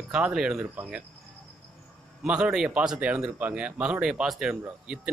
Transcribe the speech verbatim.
காதலை இழந்திருப்பாங்க, மகளுடைய பாசத்தை இழந்திருப்பாங்க, மகனுடைய பாசத்தை இழந்துருவாங்க. இத்தனை